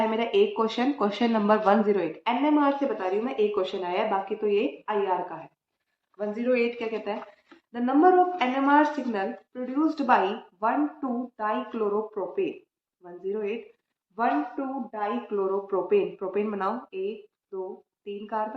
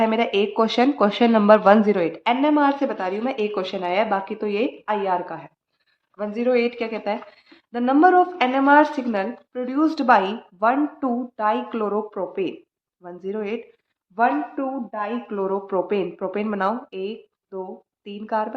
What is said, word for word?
मेरा एक question, question number one zero eight, NMR से बता रही हूँ मैं, एक क्वेश्चन आया है, बाकी तो ये आईआर का है। वन जीरो एट क्या कहता है? The number of NMR signal produced by one two डाइक्लोरोप्रोपेन। One zero eight one two डाइक्लोरोप्रोपेन, propane बनाओ, एक दो तीन कार्बन,